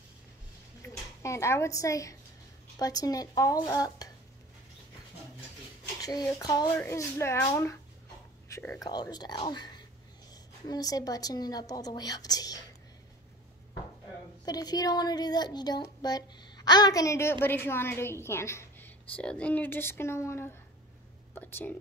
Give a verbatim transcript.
And I would say button it all up. Make sure your collar is down. Make sure your collar's down. I'm gonna say button it up all the way up to you. But if you don't wanna do that, you don't. But I'm not gonna do it, but if you wanna do it, you can. So then you're just gonna wanna button